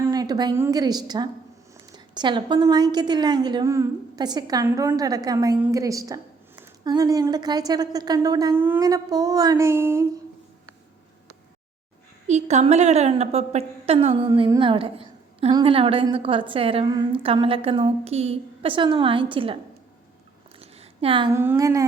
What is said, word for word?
കാണാനായിട്ട് ഭയങ്കര ഇഷ്ടമാണ്. ചിലപ്പോൾ ഒന്നും വാങ്ങിക്കത്തില്ലെങ്കിലും പക്ഷെ കണ്ടുകൊണ്ട് കിടക്കാൻ ഭയങ്കര ഇഷ്ടമാണ്. അങ്ങനെ ഞങ്ങൾ കാഴ്ചകളൊക്കെ കണ്ടുകൊണ്ട് അങ്ങനെ പോവാണേ. ഈ കമ്മൽ കട കണ്ടപ്പോൾ പെട്ടെന്നൊന്ന് നിന്നവിടെ. അങ്ങനെ അവിടെ നിന്ന് കുറച്ച് നേരം കമ്മലൊക്കെ നോക്കി, പക്ഷെ ഒന്നും വാങ്ങിച്ചില്ല. ഞാൻ അങ്ങനെ